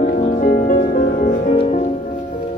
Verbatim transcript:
(no speech)